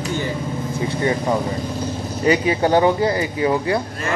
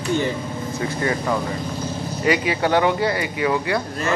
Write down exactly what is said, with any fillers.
Sixty eight thousand. एक ये colour हो गया, एक ये हो गया।